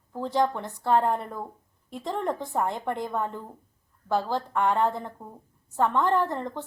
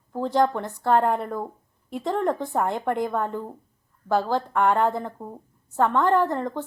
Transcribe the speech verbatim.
పూజా పునస్కారాలలో ఇతరులకు సాయపడేవాళ్ళు, భగవత్ ఆరాధనకు, సమారాధనలకు